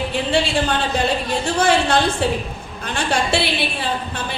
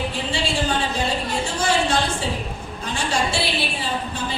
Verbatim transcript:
எந்த விதமான பல எதுவாக இருந்தாலும் சரி. ஆனால் கர்த்தர் இன்னைக்கு நம்ம